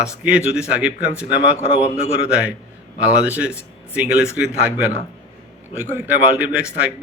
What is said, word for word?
আজকে যদি সাকিব খান সিনেমা করা বন্ধ করে দেয়, বাংলাদেশে সিঙ্গেল স্ক্রিন থাকবে না, ওই কয়েকটা মাল্টিপ্লেক্স থাকবে।